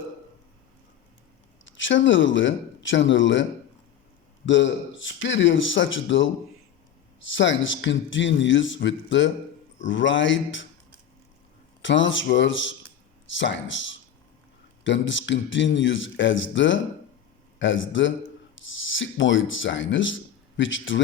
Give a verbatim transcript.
generally, generally, the superior sagittal sinus continues with the right transverse sinus. Then this continues as the as the sigmoid sinus, which